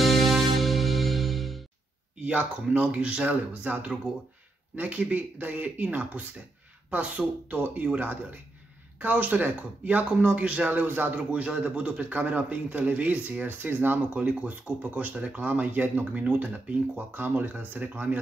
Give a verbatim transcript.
Jako mnogi žele u zadrugu. Neki bi da je i napuste, pa su to i uradili. Kao što rekao, jako mnogi žele u zadrugu i žele da budu pred kamerama Pink televizije, jer svi znamo koliko skupo košta reklama jednog minuta na Pinku, a kamoli kada se reklamira